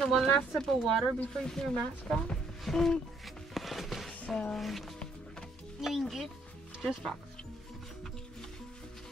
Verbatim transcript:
One last sip of water before you put your mask on. Mm. So, you mean juice? Juice box.